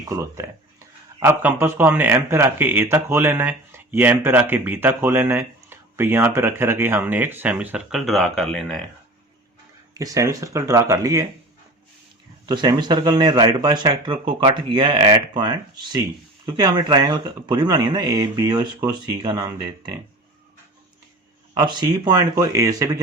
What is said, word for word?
Equal होता है। अब कंपास को हमने एम पे रख के ए तक हो लेना है, ये एम पे रख के बी तक हो लेना है। तो यहाँ पे रखे रखे हमने एक सेमी सर्कल ड्रा कर लेना है। ये सेमी सर्कल ड्रा कर लिए। तो सेमी सर्कल ने राइट बाइसेक्टर को कट किया है एट पॉइंट सी, क्योंकि हमें ट्रायंगल पूरी बनानी है ना, ए बी और इसको सी का नाम देते हैं। अब सी पॉइंट को ए से भी